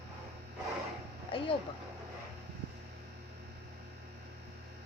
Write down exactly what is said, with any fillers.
Ayaw ba?